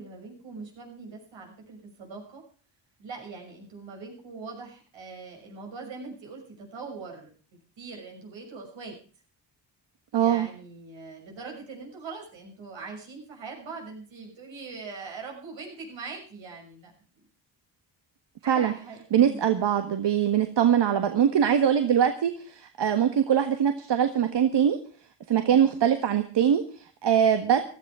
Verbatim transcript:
ما بينكم مش مبني بس على فكرة الصداقة، لأ يعني أنتم ما بينكم واضح آآ الموضوع زي ما أنتِ قُلتِ تطوّر في كتير، أنتم بقيتوا إخوات. آه. يعني لدرجة إن أنتم خلاص أنتم عايشين في حياة بعض، أنتِ بتقولي ربّوا بنتِك معاكِ يعني، لأ لأ فعلًا، ح بنسأل بعض، ب بنتطمن على بعض. ممكن عايزة أقول لِك دلوقتي آآ ممكن كل واحدة فينا بتشتغل في مكان تاني، في مكان مختلف عن التاني، آآ بس